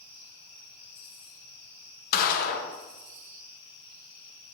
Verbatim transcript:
(no speech)